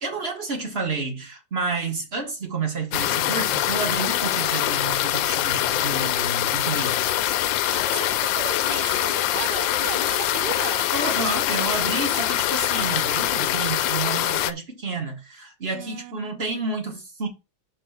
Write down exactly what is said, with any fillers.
Eu não lembro se eu te falei, mas antes de começar a fazer esse curso, eu abri um eu abri, só que, tipo assim, uma cidade pequena. E aqui, tipo, não tem muito fluxo